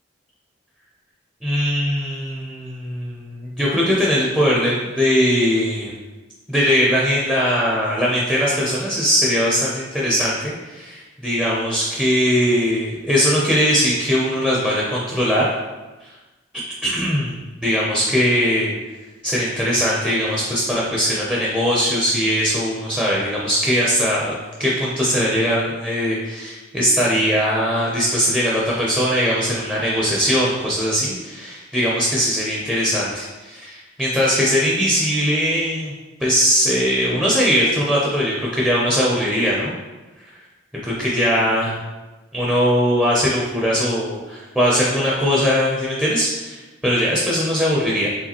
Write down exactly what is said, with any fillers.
Mm, yo creo que tener el poder de, de, de leer la, gen- la, la mente de las personas es- sería bastante interesante. Digamos que eso no quiere decir que uno las vaya a controlar. Digamos que sería interesante, digamos, pues para cuestiones de negocios y eso, uno sabe, digamos, que hasta qué punto estaría, llegar, eh, estaría dispuesto a llegar a otra persona, digamos, en una negociación, cosas así. Digamos que sí sería interesante. Mientras que ser invisible, pues eh, uno se divierte un rato, pero yo creo que ya uno se aburriría, ¿no? Yo creo que ya uno hace locuras o, o hace alguna cosa, ¿sí me entiendes? Pero ya después uno se aburriría.